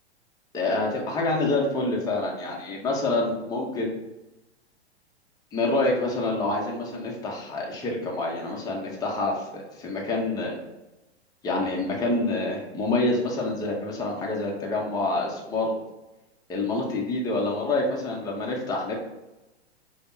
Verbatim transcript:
هتبقى حاجة يعني زي الفل فعلا. يعني مثلا ممكن من رأيك مثلا لو عايزين مثلا نفتح شركة معينة، مثلا نفتحها في في مكان، يعني مكان مميز مثلا زي مثلا حاجة زي التجمع، سمارت، المناطق دي, دي ولا من رأيك مثلا لما نفتح